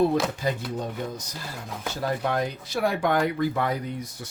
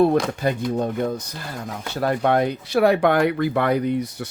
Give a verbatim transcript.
with the Peggy logos. I don't know. Should I buy, should I buy, rebuy these just